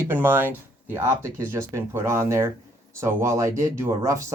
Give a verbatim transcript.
Keep in mind, the optic has just been put on there. So while I did do a rough